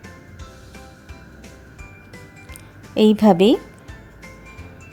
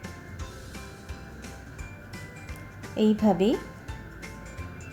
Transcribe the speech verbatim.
এইভাবেই